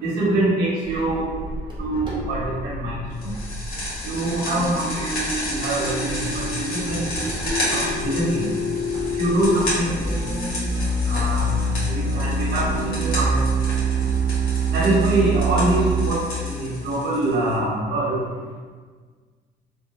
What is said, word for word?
Discipline takes you to a different milestone. You have confidence, you have everything, but discipline keeps you from beginning. If you do something, uh, we- and we have to see some. That is why all these sports in the global uh, world